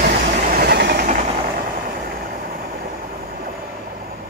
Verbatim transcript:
(no speech)